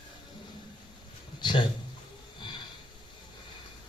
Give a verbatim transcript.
சரி.